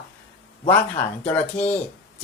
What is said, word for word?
ว่านหางจระเข้